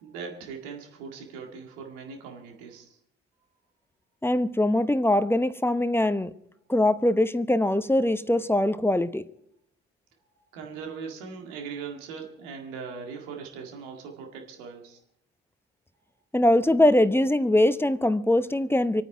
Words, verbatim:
that threatens food security for many communities. And promoting organic farming and crop rotation can also restore soil quality. Conservation, agriculture, and uh, reforestation also protect soils. And also by reducing waste and composting can